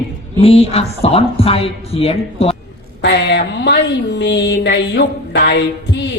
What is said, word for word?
มีอักษรไทยเขียนตัวแต่ไม่มีในยุคใดที่